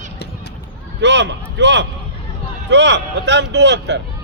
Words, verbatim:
Тьома, Тьом, Тьом, отам доктор.